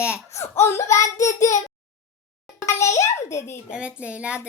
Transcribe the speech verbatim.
Onu ben dedim. Leyla mı dediydim? Evet, Leyla dedi.